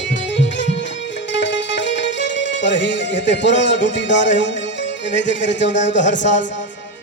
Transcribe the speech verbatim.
पर ही हिते पुराणा ड्यूटीदार आहियूं इन जे करे चवंदा आहियूं त हर साल